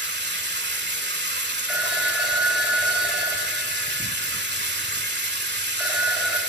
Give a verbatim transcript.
(no speech)